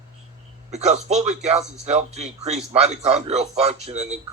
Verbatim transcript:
because fulvic acid helps to increase mitochondrial function and increase